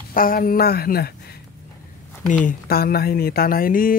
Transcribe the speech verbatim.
tanah. Nah, nih tanah ini, tanah ini